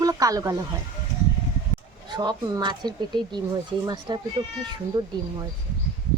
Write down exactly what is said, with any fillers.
গুলো কালো কালো হয়। সব মাছের পেটেই ডিম হয়েছে, এই মাছটার পেটেও কি সুন্দর ডিম হয়েছে।